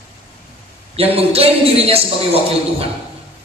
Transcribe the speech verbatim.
yang mengklaim dirinya sebagai wakil Tuhan.